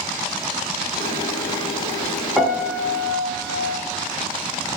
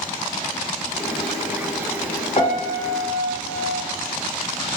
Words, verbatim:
(no speech)